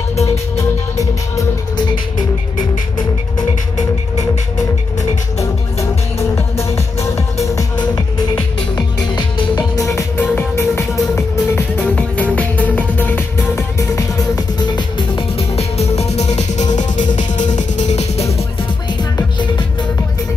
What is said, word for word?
(no speech)